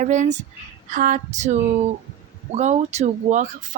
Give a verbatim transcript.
parents had to go to work